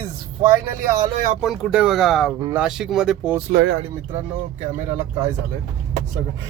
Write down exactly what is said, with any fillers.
Finally आलोय आपण कुठे बघा, नाशिक मध्ये पोहोचलोय. आणि मित्रांनो कॅमेराला काय झालंय, सगळं